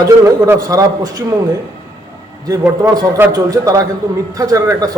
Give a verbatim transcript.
তার জন্যই ওটা সারা পশ্চিমবঙ্গে যে বর্তমান সরকার চলছে তারা কিন্তু মিথ্যাচারের একটা